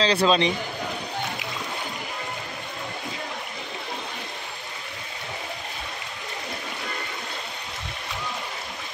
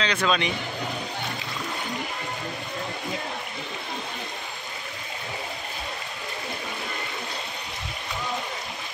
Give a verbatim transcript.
গেছে পানি।